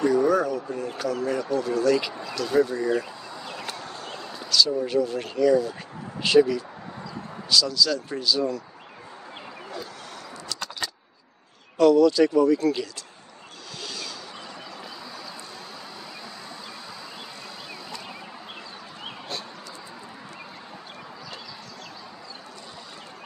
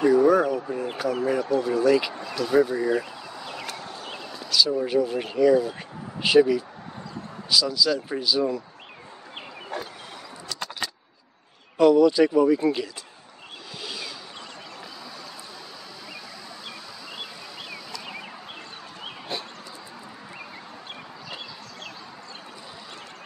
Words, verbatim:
We were hoping to come right up over the lake, the river here. Somewhere's over here. Should be sunsetting pretty soon. Oh, we'll take what we can get.